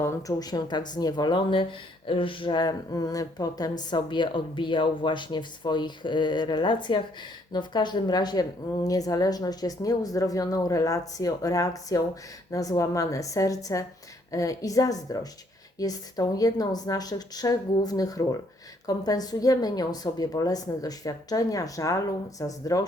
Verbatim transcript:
On czuł się tak zniewolony, że potem sobie odbijał właśnie w swoich relacjach. No w każdym razie niezależność jest nieuzdrowioną relacją, reakcją na złamane serce i zazdrość jest tą jedną z naszych trzech głównych ról. Kompensujemy nią sobie bolesne doświadczenia żalu, zazdrości,